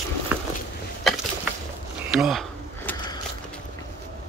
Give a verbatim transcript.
Oh.